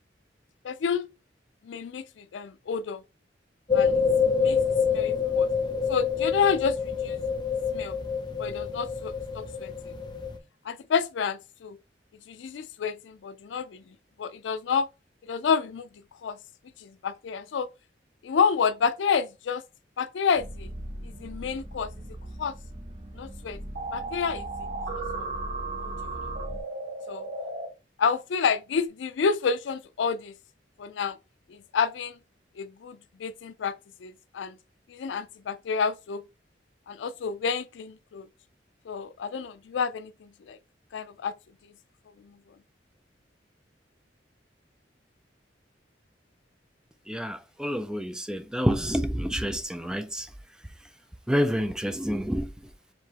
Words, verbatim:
Perfume may mix with um odor, and it makes the smell even worse. So deodorant just reduce smell, but it does not swe- stop sweating. Antiperspirants too, it reduces sweating, but do not really, but it does not, it does not remove the cause, which is bacteria. So in one word, bacteria is just bacteria is the is the main cause, is the cause, not sweat. Bacteria is the cause of body odor. So I will feel like this the real solution to all this for now is having a good bathing practices and using antibacterial soap, and also wearing clean clothes. So I don't know, do you have anything to like kind of add to this before we move on? Yeah, all of what you said, that was interesting, right? Very, very interesting.